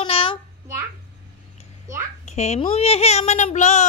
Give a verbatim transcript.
Nào. Dạ. Dạ. Okay, move your hand. I'm gonna blow.